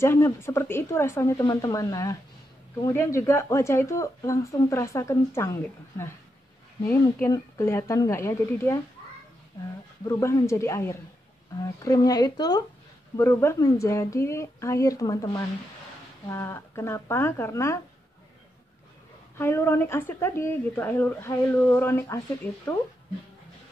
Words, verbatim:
Jangan seperti itu rasanya teman-teman. Nah, kemudian juga wajah itu langsung terasa kencang gitu. Nah, ini mungkin kelihatan nggak ya? Jadi dia uh, berubah menjadi air. Uh, krimnya itu berubah menjadi air teman-teman. Nah, kenapa? Karena hyaluronic acid tadi gitu. Hyaluronic acid itu